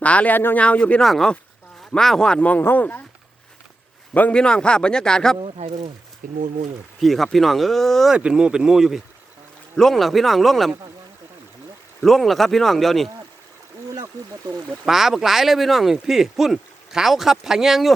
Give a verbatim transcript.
ตาแลนยาวๆอยู่พี่น้องเขามาหอดมองเขาเบิ้งพี่น้องภาพบรรยากาศครับเป็นมูมูอยู่พี่ครับพี่น้องเอ้ยเป็นมูเป็นมูอยู่พี่ล่วงเหรอพี่น้องล่วงเหรอล่วงเหรอครับพี่น้องเดี๋ยวนี้ปลาบักหลายเลยพี่น้องนี่พี่พุ่นขาวขับผาแยงอยู่